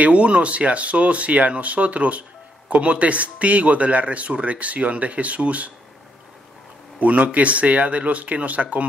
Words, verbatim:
que uno se asocia a nosotros como testigo de la resurrección de Jesús, uno que sea de los que nos acompaña